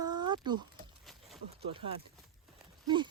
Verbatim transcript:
ดูตัวท่านนี่